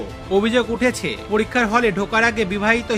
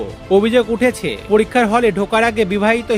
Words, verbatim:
অভিযোগ উঠেছে পরীক্ষার হলে ঢোকার আগে বিবাহিত